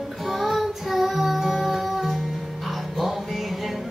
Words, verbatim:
ของเธออาจมองไม่เห็น